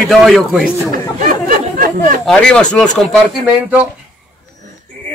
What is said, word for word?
Do io questo. Arriva sullo scompartimento.